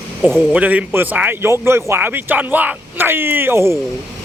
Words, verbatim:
โอ้โหเจ้าทีมเปิดซ้ายยกด้วยขวาพี่จอนว่างไงโอ้โห